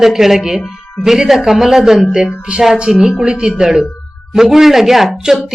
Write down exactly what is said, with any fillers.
ಕೆಳಗೆ ಬಿರಿದ ಕಮಲದಂತೆ ಪಿಶಾಚಿನಿ ಕುಳಿತಿದ್ದಳು. ಮುಗುಳ್ನಗೆ ಅಚ್ಚೊತ್ತಿ